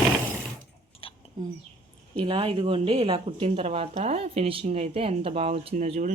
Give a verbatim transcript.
ఇలా ఇదిగోండి ఇలా కుట్టిన తర్వాత ఫినిషింగ్ అయితే ఎంత బాగా వచ్చిందో చూడండి.